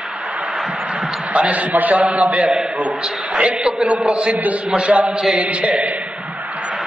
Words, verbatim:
અને સ્મશાનના બે રૂપ છે. એક તો પેલું પ્રસિદ્ધ સ્મશાન છે એ છે